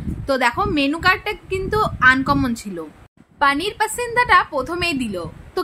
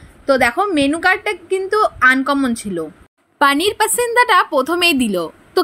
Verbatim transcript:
তো দেখো মেনু কার্ডটা কিন্তু আনকমন ছিল। পানির পাসিন্দাটা প্রথমেই দিল, তো